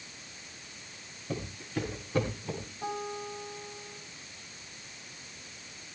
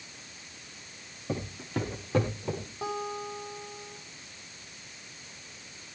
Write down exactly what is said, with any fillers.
(no speech)